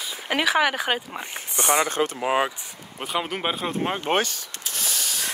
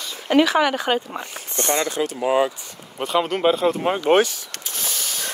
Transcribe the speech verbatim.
En nu gaan we naar de grote markt. We gaan naar de grote markt. Wat gaan we doen bij de grote markt, boys?